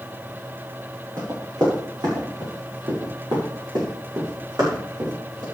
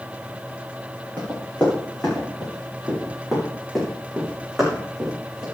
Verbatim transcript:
(no speech)